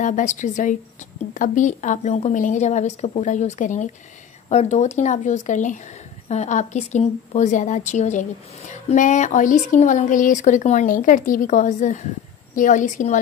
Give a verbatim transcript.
The best result तब भी आप लोगों को मिलेंगे जब आप इसको पूरा यूज़ करेंगे। और दो तीन आप यूज़ कर लें, आपकी स्किन बहुत ज़्यादा अच्छी हो जाएगी। मैं ऑयली स्किन वालों के लिए इसको रिकमेंड नहीं करती, बिकॉज़ ये ऑयली स्किन वालों